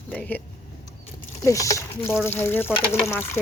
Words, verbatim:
দেখে বেশ বড় সাইজের কতগুলো মাছ